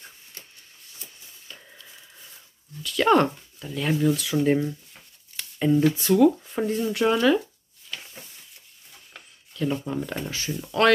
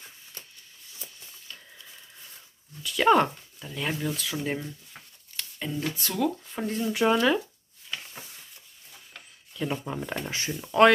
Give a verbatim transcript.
Und ja, dann nähern wir uns schon dem Ende zu von diesem Journal. Hier nochmal mit einer schönen Eule.